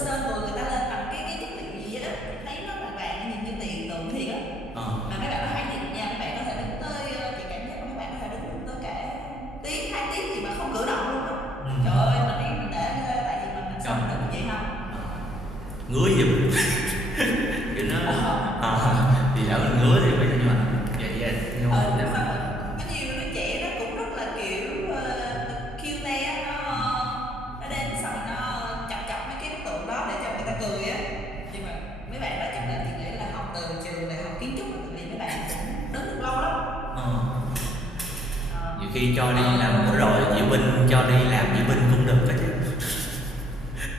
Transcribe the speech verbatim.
Sơn rồi người ta lên bằng cái cái thiết bị gì đó, thấy nó là càng nhìn như tiền tượng thiệt á. Ờ. Mà mấy bạn nó hay nhìn nha, mấy bạn có thể đứng tới, chị cảm giác mấy bạn có thể đứng tới cả tiếng, hai tiếng gì mà không cử động luôn á. Ừ. Trời ơi, mình đi mình để tại vì mình mình sống được như vậy không? Ngứa gì mà cái nó ờ thì lỡ mình ngứa thì phải nhưng mà vậy vậy nhưng mà ừ, đúng rồi. Có nhiều đứa trẻ nó cũng rất là kiểu cute á, nó nó đến xong nó chọc chọc mấy cái tượng đó để cho người ta cười á. Nhưng mà mấy bạn đó chắc là chị nghĩ là học từ trường đại học kiến trúc vì mấy bạn cũng đứng được lâu lắm. Ờ. Nhiều khi cho đi làm bữa rồi diễu binh cho đi làm diễu binh cũng được hết chứ.